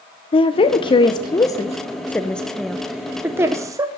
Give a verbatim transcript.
"They are very curious places," said Miss Traill, "but there is some